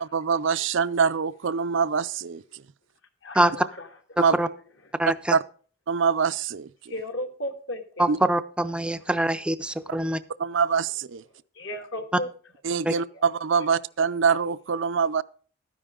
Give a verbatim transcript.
Baba bashanda rokoloma baseke. Mababa rokoloma baseke. Rokoloma baseke. Egelo baba bashanda rokoloma baseke.